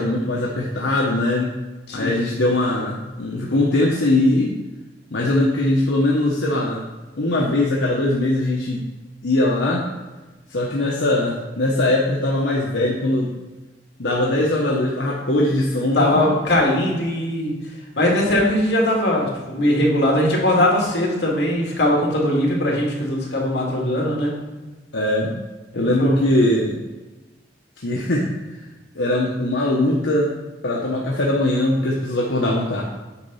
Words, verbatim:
muito mais apertado, né? Aí a gente deu uma... ficou um tempo sem ir, mas eu lembro que a gente pelo menos, sei lá, uma vez a cada dois meses a gente ia lá, só que nessa, nessa época eu tava mais velho, quando dava dez horas da noite, tava podre de som. Tava caído e... Mas nessa época a gente já tava tipo, meio regulado, a gente acordava cedo também e ficava o computador livre pra gente, que os outros ficavam madrugando, né? É, eu lembro que, que era uma luta para tomar café da manhã, porque as pessoas acordavam tarde.